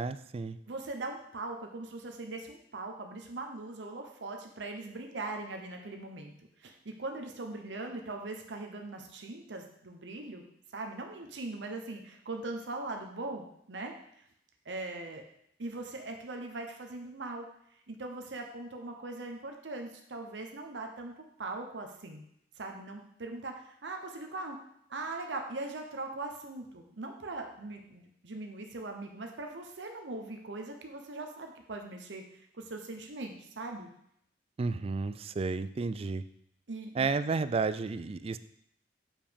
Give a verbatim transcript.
É sim. Você dá um palco, é como se você acendesse um palco, abrisse uma luz, um holofote para eles brilharem ali naquele momento. E quando eles estão brilhando e talvez carregando nas tintas do brilho, sabe? Não mentindo, mas assim, contando só o lado bom, né? É, e você, aquilo ali vai te fazendo mal. Então você aponta uma coisa importante, talvez não dá tanto palco assim, sabe? Não perguntar, ah, conseguiu o carro? Ah, legal. E aí já troca o assunto. Não para diminuir seu amigo, mas para você não ouvir coisa que você já sabe que pode mexer com os seus sentimentos, sabe? Uhum, sei, entendi. E, É verdade. E, e-